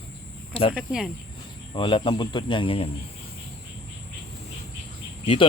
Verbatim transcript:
Kasakit niyan. Oh, lahat ng buntot niyan, ganyan. Dito